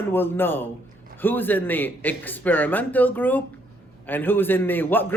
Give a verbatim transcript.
will know who's in the experimental group and who's in the what group?